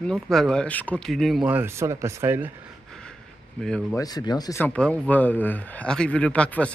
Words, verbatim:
Donc bah voilà, je continue moi sur la passerelle. Mais euh, ouais, c'est bien, c'est sympa. On va euh, arriver le parc face